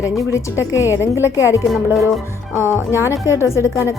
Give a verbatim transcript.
തിരഞ്ഞു പിടിച്ചിട്ടൊക്കെ ഏതെങ്കിലുമൊക്കെ ആയിരിക്കും നമ്മളൊരു ഞാനൊക്കെ ഡ്രസ്സ് എടുക്കാനൊക്കെ